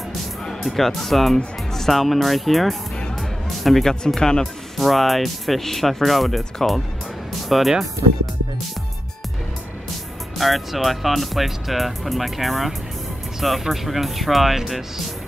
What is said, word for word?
We got some salmon right here. And we got some kind of fried fish. I forgot what it's called. But yeah, we're gonna taste it. Alright, so I found a place to put my camera. So first we're gonna try this